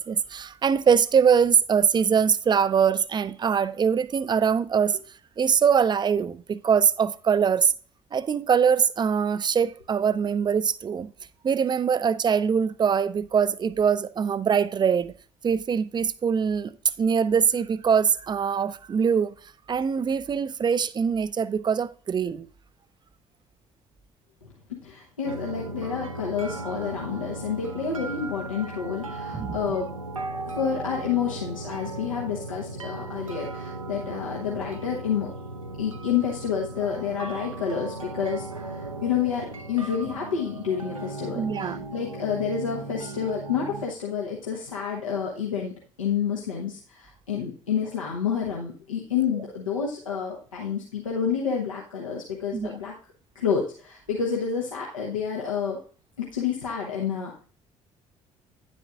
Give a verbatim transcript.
Yes. And festivals, uh, seasons, flowers, and art, everything around us is so alive because of colors. I think colors uh, shape our memories too. We remember a childhood toy because it was uh, bright red. We feel peaceful near the sea because uh, of blue, and we feel fresh in nature because of green. Yes, like there are colors all around us and they play a very important role uh, for our emotions, as we have discussed uh, earlier, that uh, the brighter emo- i- in festivals the, there are bright colors because you know we are usually happy during a festival. Yeah. Like uh, there is a festival, not a festival, it's a sad uh, event in Muslims, in in Islam, Muharram. I- in th- those uh, times people only wear black colors because uh, black clothes, because it is a sad, they are uh, actually sad and uh,